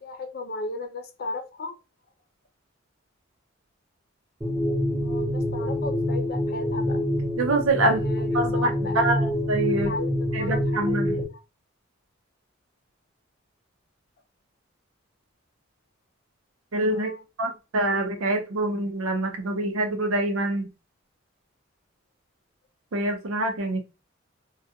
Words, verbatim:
فيها حكمة معينة الناس تعرفها الناس تعرفها وتستعيد بقى بحياتها بقى. قصص الأنبياء آه، سواء سواء بقى اشتغلت زي اتعلمنا سيدة النهاردة محمد. الهجرات بتاعتهم لما كانوا بيهاجروا دايما، وهي بصراحة كانت